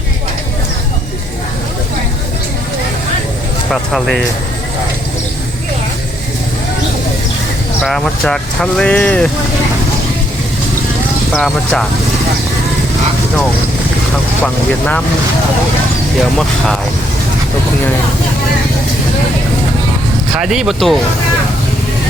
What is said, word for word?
ปลาทะเลปลามาจากทะเลปลามาจากน้องทางฝั่งเวียดนามเดี๋ยวมาขายตัวเป็นไงขายดีประตู